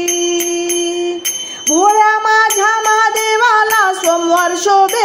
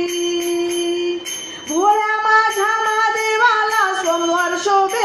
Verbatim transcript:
भोळ्या माझ्या महादेवाला सोमवार शोभे